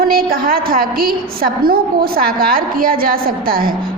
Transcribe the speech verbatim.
उन्होंने कहा था कि सपनों को साकार किया जा सकता है